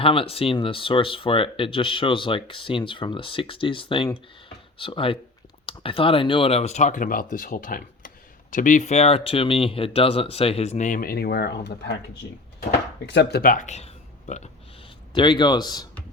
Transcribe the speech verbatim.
I haven't seen the source for it. It just shows like scenes from the sixties thing. So I, I thought I knew what I was talking about this whole time. To be fair to me, it doesn't say his name anywhere on the packaging, except the back. But there he goes.